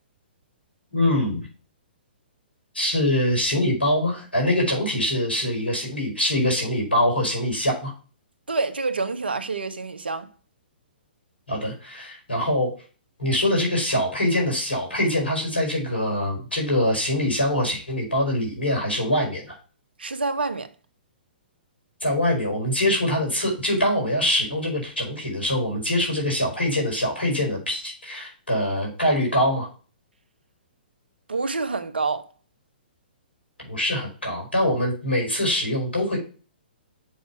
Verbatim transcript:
嗯，是行李包吗？呃，那个整体是是一个行李是一个行李包或行李箱吗？对，这个整体来是一个行李箱。好的，然后你说的这个小配件的小配件，它是在这个这个行李箱或行李包的里面还是外面呢？是在外面。在外面，我们接触它的次，就当我们要使用这个整体的时候，我们接触这个小配件的小配件的皮的概率高吗？不是很高。不是很高，但我们每次使用都会